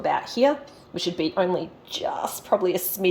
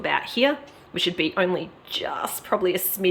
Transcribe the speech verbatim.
about here, which should be only just probably a smidge